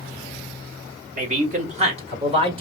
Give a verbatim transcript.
Maybe you can plant a couple of ideas.